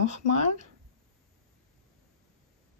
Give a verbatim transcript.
Nochmal.